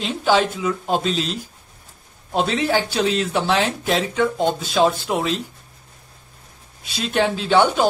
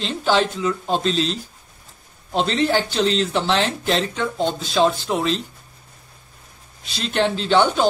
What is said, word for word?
entitled Avili. Avili actually is the main character of the short story. She can be well taught